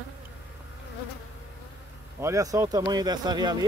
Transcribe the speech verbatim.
Olha só o tamanho dessa realeza.